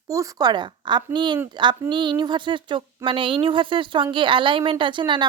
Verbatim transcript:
push করা, আপনি আপনি ইউনিভার্সের চোখ মানে ইউনিভার্সের সঙ্গে অ্যালাইনমেন্ট আছে না না